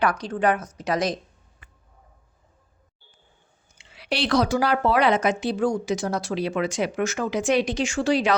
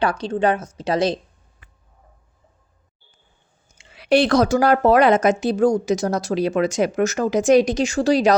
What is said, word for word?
টাকিরুডার হসপিটালে। এই ঘটনার পর এলাকায় তীব্র উত্তেজনা ছড়িয়ে পড়েছে। প্রশ্ন উঠেছে, এটি কি শুধুই